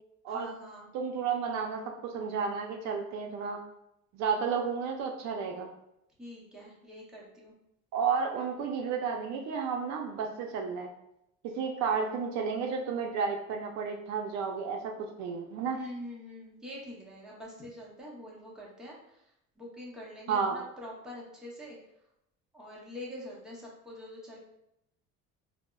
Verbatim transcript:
और हाँ हाँ। तुम थोड़ा मनाना, सबको समझाना कि चलते हैं, थोड़ा ज्यादा लोग होंगे ना तो अच्छा रहेगा। ठीक है, यही करती हूँ। और उनको ये भी बता देंगे कि हम ना बस से चल रहे हैं, किसी कार से नहीं चलेंगे जो तुम्हें ड्राइव करना पड़े, थक जाओगे, ऐसा कुछ नहीं है, है ना। हम्म हम्म हम्म, ये ठीक रहेगा, बस से चलते हैं, वोल्वो करते हैं। बुकिंग कर लेंगे अपना हाँ प्रॉपर अच्छे से। और लेके चलते हैं सबको जो जो चाहिए।